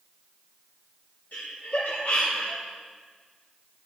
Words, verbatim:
(no speech)